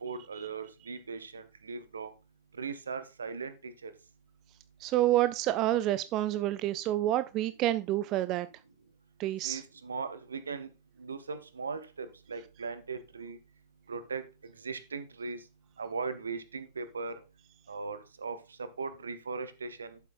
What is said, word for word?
support others, be patient, live long. Trees are silent teachers. So, what's our responsibility? So, what we can do for that trees? Trees small, we can do some small steps like plant a tree, protect existing trees, avoid wasting paper, or s- of support reforestation.